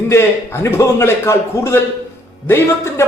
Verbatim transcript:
നിന്റെ അനുഭവങ്ങളെക്കാൾ കൂടുതൽ ദൈവത്തിന്റെ